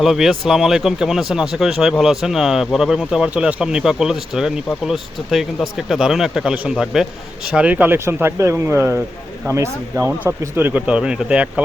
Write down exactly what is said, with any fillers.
Hello VS, আসসালামু আলাইকুম। কেমন আছেন? আশা করি সবাই ভালো আছেন। বরাবরের মতো আবার চলে আসলাম নিপা কলেজ স্টোরে। নিপা কলেজ স্টোর থেকে কিন্তু আজকে একটা দারুণ একটা কালেকশন থাকবে, শাড়ির কালেকশন থাকবে এবং কামিজ গাউন সব কিছু তৈরি করতে পারবেন। এটাতে এক